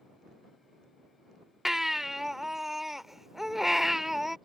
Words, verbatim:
(no speech)